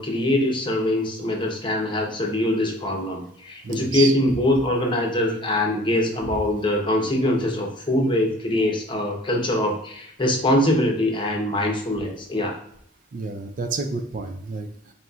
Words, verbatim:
creative surveying methods can help reduce this problem, Yes. educating both organizers and guests about the consequences of food waste creates a culture of responsibility and mindfulness. Yeah. Yeah, that's a good point. Like